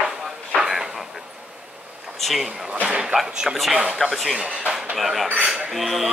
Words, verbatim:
Cappuccino, cappuccino, cappuccino, guarda.